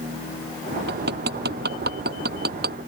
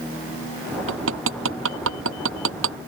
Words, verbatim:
(no speech)